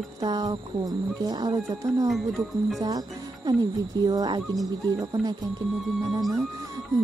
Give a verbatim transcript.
ta khum ke aro jotono buduk jak ani video agini video rok naikang ke nugi manana.